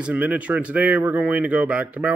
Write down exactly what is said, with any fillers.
It's a miniature, and today we're going to go back to Mount